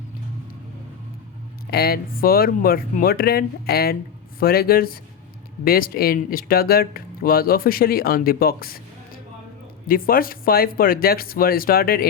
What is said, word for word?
and for Motrin and Ferragus, based in Stuttgart, was officially on the box. The first five projects were started in